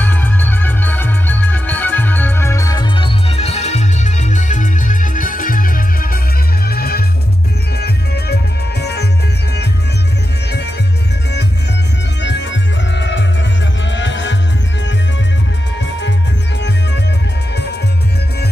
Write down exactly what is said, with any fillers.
(no speech)